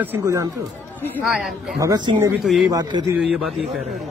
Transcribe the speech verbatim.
भगत सिंह को जानते हो? हाँ जानते हैं। भगत सिंह ने भी तो यही बात कही थी जो ये बात ये कह रहे हैं।